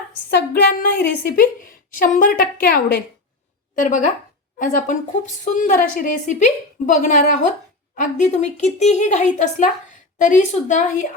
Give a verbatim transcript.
सगळ्यांना ही रेसिपी शंभर टक्के आवडेल. तर बघा आज आपण खूप सुंदर अशी रेसिपी बघणार आहोत. अगदी तुम्ही कितीही घाईत असला तरी सुद्धा ही